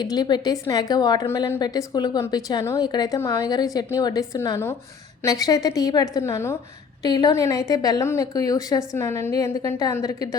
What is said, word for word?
ఇడ్లీ పెట్టి స్నాక్గా water melon పెట్టి స్కూల్కి పంపించాను. ఇక్కడైతే మామయ్య గారికి చట్నీ వడ్డిస్తున్నాను. నెక్స్ట్ అయితే టీ పెడుతున్నాను. టీలో నేనైతే బెల్లం ఎక్కువ యూస్ చేస్తున్నానండి, ఎందుకంటే అందరికీ